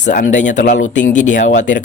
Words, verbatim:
Seandainya terlalu tinggi dikhawatirkan